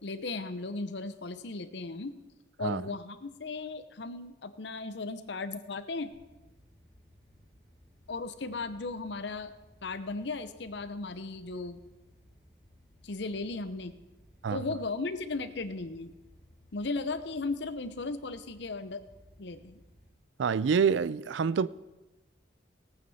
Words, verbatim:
लेते हैं हम लोग, इंश्योरेंस पॉलिसी लेते हैं हम, और हाँ। वहां से हम अपना इंश्योरेंस कार्ड बनवाते हैं। और उसके बाद जो हमारा कार्ड बन गया, इसके बाद हमारी जो चीजें ले ली हमने, हाँ। तो वो हाँ। गवर्नमेंट से कनेक्टेड नहीं है। मुझे लगा कि हम सिर्फ इंश्योरेंस पॉलिसी के अंडर लेते हैं। हाँ, ये हम तो